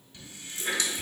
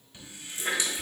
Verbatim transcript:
(no speech)